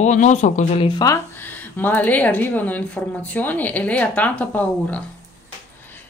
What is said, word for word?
Non so cosa lei fa, ma a lei arrivano informazioni e lei ha tanta paura.